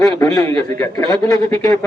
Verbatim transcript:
ভুলে গেছে। খেলাধুলা যদি কেউ